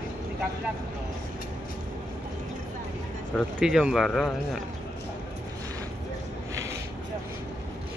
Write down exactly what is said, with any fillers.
Roti Jombara ya.